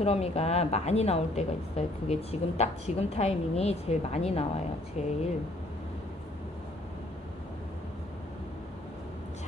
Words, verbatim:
주름이가 많이 나올 때가 있어요. 그게 지금 딱 지금 타이밍이 제일 많이 나와요. 제일